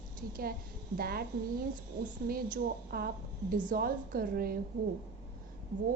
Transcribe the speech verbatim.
ठीक है, that means उसमें जो आप डिज़ोल्व कर रहे हो वो